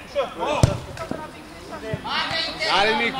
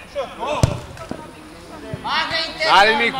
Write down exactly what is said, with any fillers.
Dale, Nico.